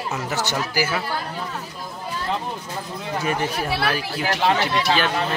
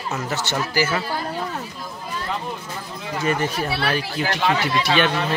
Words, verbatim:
अंदर चलते हैं। ये देखिए हमारी क्यूटी क्यूटी बिटिया भी है।